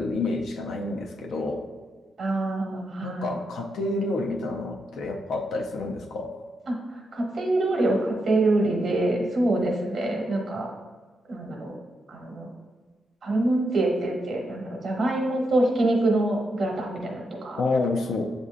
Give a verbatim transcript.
イメージしかないんですけど、あなんか家庭料理みたいなのってやっぱあったりするんですか？あ、家庭料理は家庭料理で、そうですね、なんか、なんだろう、あの、パルモンティエって言って、なんだろう、じゃがいもとひき肉のグラタンみたいなのとか。ああ、そう。